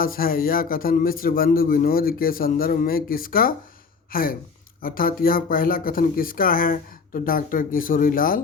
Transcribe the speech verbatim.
है। यह कथन मिश्र बंधु विनोद के संदर्भ में किसका है? अर्थात यह पहला कथन किसका है? तो डॉक्टर किशोरीलाल